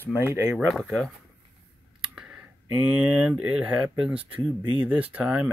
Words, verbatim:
made a replica, and it happens to be this time